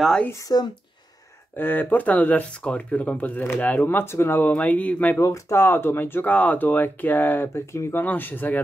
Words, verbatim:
Ice, eh, portando Dark Scorpion, come potete vedere, un mazzo che non avevo mai, mai portato, mai giocato, e che per chi mi conosce sa che